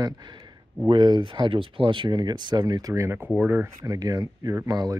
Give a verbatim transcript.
With Hydros Plus, you're going to get seventy-three and a quarter, and again, your mileage